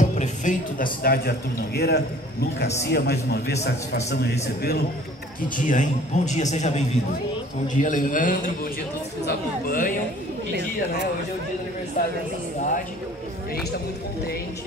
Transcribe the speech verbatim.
O prefeito da cidade, Arthur Nogueira, Lucas Cia, mais uma vez, satisfação em recebê-lo. Que dia, hein? Bom dia, seja bem-vindo. Bom dia, Leandro, bom dia a todos que nos acompanham. Que dia, né? Hoje é o dia do aniversário da nossa cidade e a gente está muito contente.